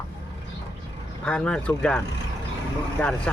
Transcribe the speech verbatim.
ผ่านมาทุกด้านด้าน